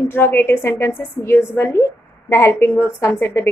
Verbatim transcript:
Interrogative sentences, usually the helping verbs comes at the beginning.